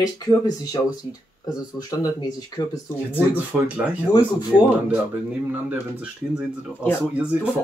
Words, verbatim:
recht kürbisig aussieht. Also so standardmäßig Kürbis, so. Jetzt sehen sie voll gleich aus nebeneinander, aber nebeneinander, wenn sie stehen, sehen sie doch. Ach ja. So, ihr seht vor